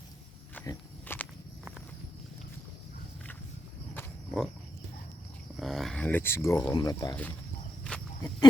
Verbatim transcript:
Oh. Uh, let's go home na tayo.